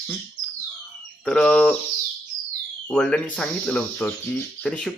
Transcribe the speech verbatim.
तर वडिलांनी सांगितलेलं होतं की त्याने शिक